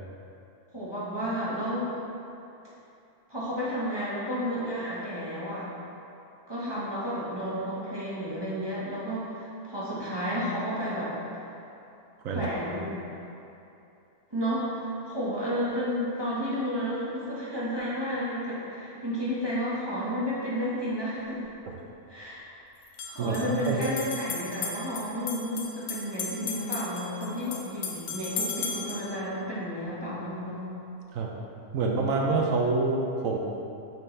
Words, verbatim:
โหแบบว่าแล้วพอเขาไปทำงานมันก็เงอะงะอะแก่แล้วอะก็ทำแล้วก็แบบโดนทำเพลงหรืออะไรเงี้ยแล้วก็พอสุดท้ายเขาก็ไปแบบแขวแขวนคอนเนาะโหอันนั้นมันตอนที่ดูแล้วรู้สึกสะเทือนใจมากเลยกับยังคิดในใจว่าขอให้มันไม่เป็นเรื่องจริงนะขอให้มันเป็นแค่เรื่องแต่งนี่แหละแต่ว่าเราก็ไม่รู้มันจะเป็นอย่างนั้นจริงๆหรือเปล่าเนาะคนที่แบบอยู่ในคุกติดคุกกันนานๆแล้วก็เป็นอย่างนั้นหรือเปล่าไม่รู้เนาะครับเหมือนประมาณว่าเขาผม